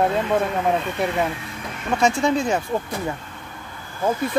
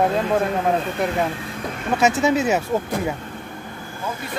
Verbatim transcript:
Ham bor aka, mana ko'targan. Buni qanchadan beryapsiz? Optimga. olti yuz